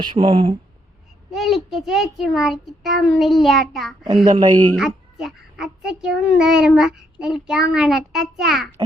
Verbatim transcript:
വിഷമം ചേച്ചിമാർക്ക് തന്നില്ലാട്ടാ. എന്തുണ്ടായി? അച്ഛ അച്ഛക്ക് വരുമ്പോ എനിക്ക് അങ്ങനെ